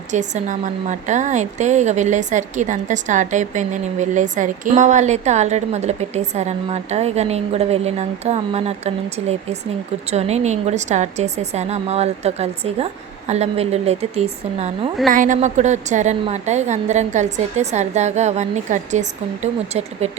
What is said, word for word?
చేస్తున్నాం అనమాట. అయితే ఇక వెళ్ళేసరికి ఇదంతా స్టార్ట్ అయిపోయింది. నేను వెళ్ళేసరికి అమ్మ వాళ్ళైతే ఆల్రెడీ మొదలు పెట్టేశారనమాట. ఇక నేను కూడా వెళ్ళినాక అమ్మని అక్కడి నుంచి లేపేసి నేను కూర్చొని నేను కూడా స్టార్ట్ చేసేసాను అమ్మ వాళ్ళతో కలిసి. ఇక అల్లం వెల్లుల్లి అయితే తీస్తున్నాను. నాయనమ్మ కూడా వచ్చారనమాట. ఇక అందరం కలిసి అయితే సరదాగా అవన్నీ కట్ చేసుకుంటూ ముచ్చట్లు పెట్టు